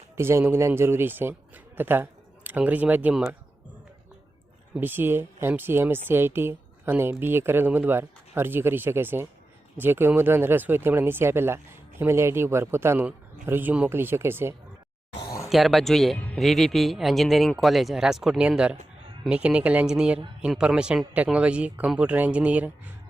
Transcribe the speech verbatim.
ડિઝાઇનનું જ્ઞાન જરૂરી છે તથા અંગ્રેજી માધ્યમમાં બીસીએ, એમસી, એમએસસી, આઈટી અને બીએ કરેલ ઉમેદવાર અરજી કરી શકે છે. જે કોઈ ઉમેદવારને રસ હોય તેમણે નીચે આપેલા ઈમેલ આઈડી ઉપર પોતાનું રિઝ્યુમ મોકલી શકે છે. ત્યારબાદ જોઈએ વીવીપી એન્જિનિયરિંગ કોલેજ રાજકોટની અંદર mechanical engineer, information technology, computer engineer,